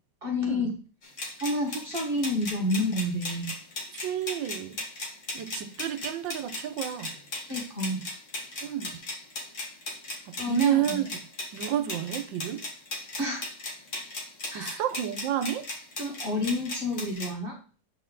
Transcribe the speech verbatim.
아니 저는 속삭이는 이게 없는 건데. 그치. 이 집들이 겜들이가 최고야. 그러니까. 응. 아, 비는 누가 좋아해? 비를? 있어? 그 사람이? 좀 어린 친구들이 좋아하나?